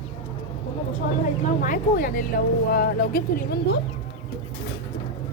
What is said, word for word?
هما ما شاء الله هيطلعوا معاكم يعني لو لو جبتوا اليومين دول